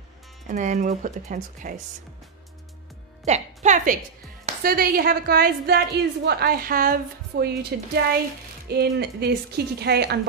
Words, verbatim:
And then we'll put the pencil case there. Perfect. So there you have it, guys. That is what I have for you today in this Kikki K unboxing.